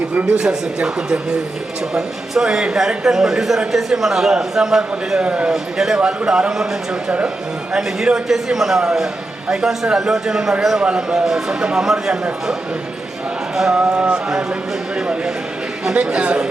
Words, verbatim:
Producers చెప్పండి. So ఈ director producer వచ్చేసి మన నిజామాబాద్ విద్యాలయ వాళ్ళు కూడా ఆరంభం నుంచి వచ్చారు. అండ్ హీరో వచ్చేసి మన ఐకాన్ స్టార్ అల్లు అర్జున్ ఉన్నారు కదా, వాళ్ళ సొంత బామ్మర్ది అన్నట్టు. అంటే